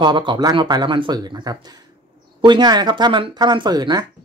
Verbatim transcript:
พอประกอบร่างเข้าไปแล้วมันฝืดนะครับพูดง่ายนะครับถ้ามันถ้ามันฝืดนะ